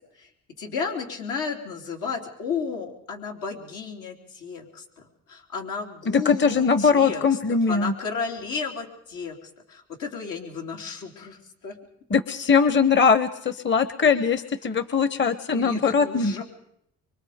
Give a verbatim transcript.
И тебя начинают называть: "О, она богиня текста, она Дак это же, гуру наоборот, текстов, она комплимент. королева текста". Вот этого я не выношу просто. Дак всем же нравится сладкая лесть, а тебе, получается, Нет, это наоборот, н ужа